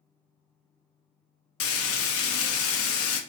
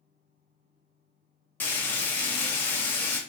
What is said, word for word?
(no speech)